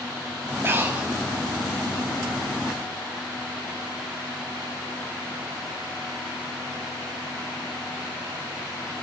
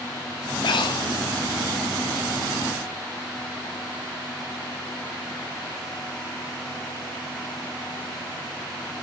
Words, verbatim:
(no speech)